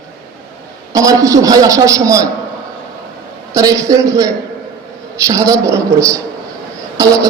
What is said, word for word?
আমার কিছু ভাই আসার সময় তারা অ্যাক্সিডেন্ট হয়ে শাহাদাত বরণ করেছে। আল্লাহ